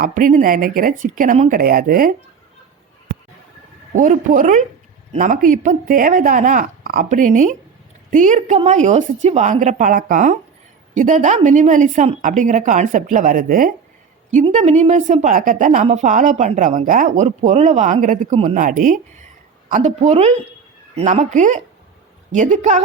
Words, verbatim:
அப்படின்னு நினைக்கிற சிக்கனமும் கிடையாது. ஒரு பொருள் நமக்கு இப்போ தேவைதானா அப்படின்னு தீர்க்கமாக யோசித்து வாங்குகிற பழக்கம், இதை தான் மினிமலிசம் அப்படிங்கிற கான்செப்டில் வருது. இந்த மினிமலிசம் பழக்கத்தை நாம் ஃபாலோ பண்ணுறவங்க ஒரு பொருளை வாங்குறதுக்கு முன்னாடி அந்த பொருள் நமக்கு எதுக்காக